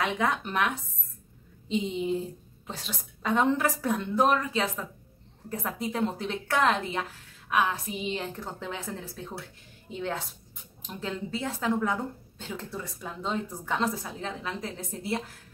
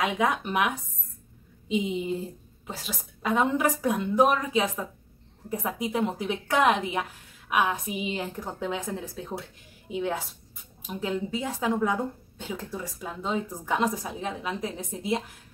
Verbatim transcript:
salga más y pues haga un resplandor que hasta, que hasta a ti te motive cada día, así que no te veas en el espejo y veas, aunque el día está nublado, pero que tu resplandor y tus ganas de salir adelante en ese día